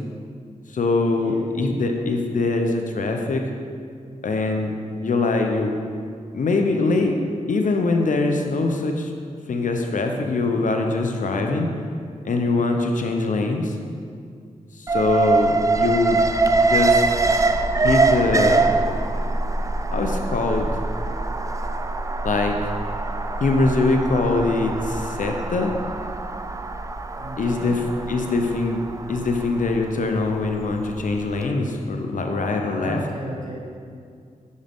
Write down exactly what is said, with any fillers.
So if the if there is a traffic and you like you maybe late, even when there is no such thing as traffic, you are just driving and you want to change lanes, so you just hit the, how it's called, like in Brazil we call it seta, is the is the thing is the thing that you turn on when you want to change lanes, or like right or left.